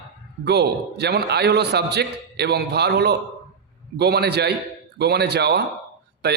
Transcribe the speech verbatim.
গো, যেমন আই হলো সাবজেক্ট এবং ভার হলো গো মানে যাই, গো মানে যাওয়া, তাই